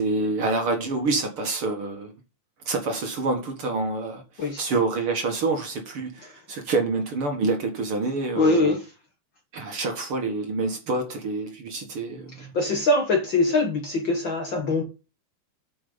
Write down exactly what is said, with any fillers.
Et à la radio, oui, ça passe, heu, ça passe souvent tout le temps, heu, Oui. sur Rire et Chanson. Je sais plus ce qu'il y a maintenant, mais il y a quelques années, Oui, heu, oui. à chaque fois les les mêmes spots, les publicités, heu Bah, c'est ça en fait, c'est ça le but, c'est que ça ça bombe.